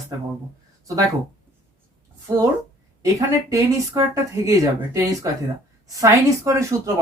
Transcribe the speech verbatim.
চেষ্টা করবো। সো দেখো ফোর এখানে টেন স্কোয়ারটা থেকেই যাবে, টেন স্কোয়ার থিটা, সাইন স্কোয়ারের সূত্র